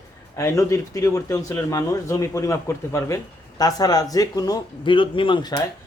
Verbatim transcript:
নদীর তীরবর্তী অঞ্চলের মানুষ জমি পরিমাপ করতে পারবেন। তাছাড়া যে কোনো বিরোধ মীমাংসায়